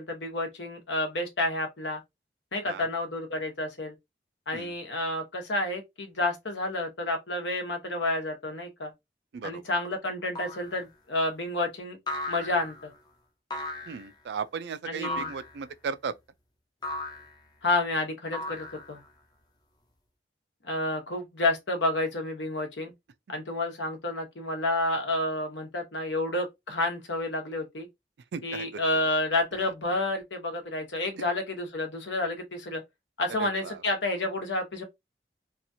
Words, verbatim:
तर binge watching अ, best आहे आपला, नाही का. हां. तणाव दूर करायचा असेल हं. आणि अ, कसं आहे, की जास्त झालं तर आपला वेळ मात्र वाया जातो, नाही का. आणि बरोबर. चांगलं कंटेंट असेल तर अ, बिंज वॉचिंग मजा आणतं. हं. तर आपणही असं काही आणि बिंग वॉचिंगमध्ये करतात का? हां, मी आधी खरंच करत होतो. अ, खूप जास्त बघायचो मी बिंज वॉचिंग आणि तुम्हाला सांगतो ना, की मला अ, म्हणतात ना, एवढं घाण सवय लागली होती, काय की अ, गोष्ट करता? हां. रात्रभर ते बघत राहायचो. एक झालं की दुसरं, दुसरं झालं की तिसरं. असं अरे म्हणायचं, की बाप! आता ह्याच्या पुढचा एपिसोड